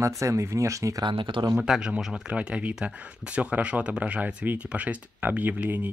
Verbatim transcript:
полноценный внешний экран, на котором мы также можем открывать Авито. Тут все хорошо отображается. Видите, по шесть объявлений.